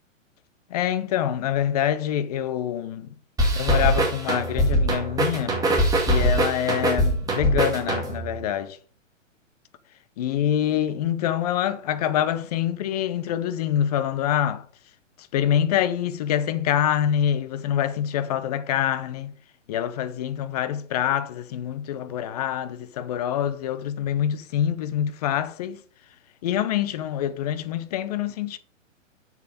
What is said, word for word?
É, então, na verdade, eu, eu morava com uma grande amiga minha que ela é vegana, na, na verdade. E então ela acabava sempre introduzindo, falando: ah, experimenta isso, que é sem carne, e você não vai sentir a falta da carne. E ela fazia então vários pratos assim muito elaborados e saborosos, e outros também muito simples, muito fáceis. E realmente, não, eu, durante muito tempo eu não senti.